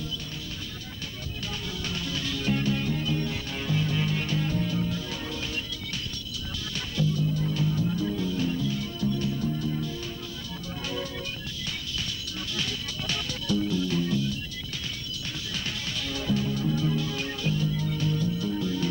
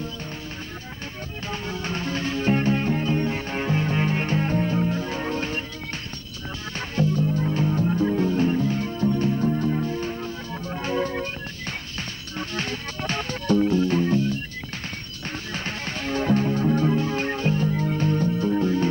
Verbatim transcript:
(no speech)